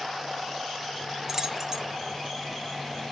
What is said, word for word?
(no speech)